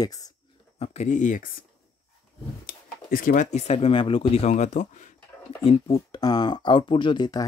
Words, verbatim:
X, आप करिए ए x. इसके बाद इस साइड में मैं आप लोग को दिखाऊंगा तो इनपुट आउटपुट जो देता है